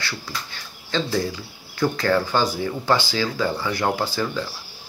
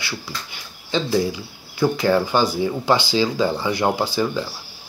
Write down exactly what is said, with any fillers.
Chupim. É dele que eu quero fazer o parceiro dela, arranjar o parceiro dela.